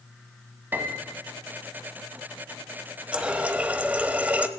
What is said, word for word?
(no speech)